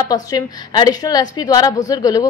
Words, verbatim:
पश्चिम additional SP द्वारा बुजुर्ग लोगों